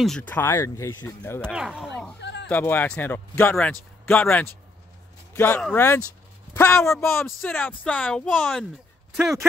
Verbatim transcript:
You're tired, in case you didn't know that. Oh. Double axe handle. Gut wrench. Gut wrench. Gut wrench. Power bomb sit out style. One, two.